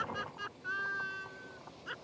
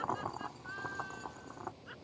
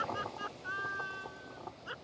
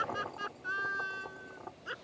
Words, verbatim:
(no speech)